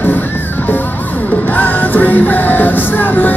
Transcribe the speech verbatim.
Three men